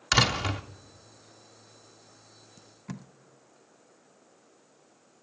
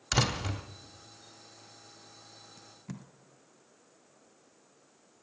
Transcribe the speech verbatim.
(no speech)